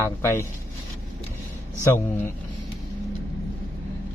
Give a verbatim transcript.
ทางไปส่ง